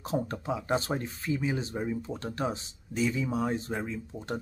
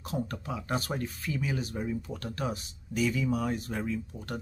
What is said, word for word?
counterpart. That's why the female is very important to us. Devi Ma is very important.